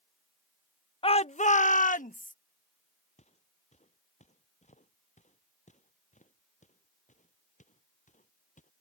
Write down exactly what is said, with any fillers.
Advance!